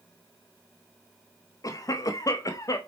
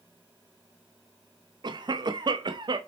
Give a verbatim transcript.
(no speech)